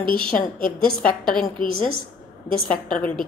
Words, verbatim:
condition, if this factor increases, this factor will decrease.